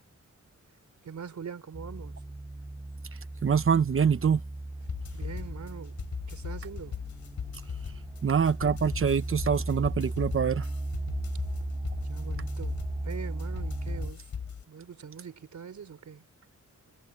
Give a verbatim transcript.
¿Qué más, Julián? ¿Cómo vamos? ¿Qué más, Juan? Bien, ¿y tú? Bien, mano. ¿Qué estás haciendo? Nada, acá parchadito, estaba buscando una película para ver. Ya, bonito. Ve, mano, ¿y qué? ¿Vos, vos escuchás musiquita a veces o qué?